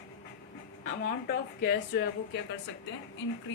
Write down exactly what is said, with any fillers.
amount of gas जो है वो क्या कर सकते हैं, इंक्रीज